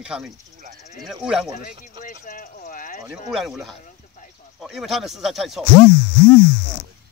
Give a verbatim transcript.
抗议，你们污染我的，哦，你们污染我的海，哦，因为他们食材太臭。